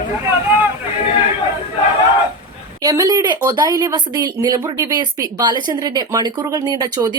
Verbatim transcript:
M L എയുടെ ഒതായിലെ വസതിയിൽ Nilambur DYSP ബാലചന്ദ്രന്റെ മണിക്കൂറുകൾ നീണ്ട ചോദ്യം